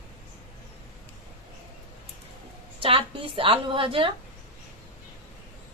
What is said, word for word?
चार पीस आलू भाजा,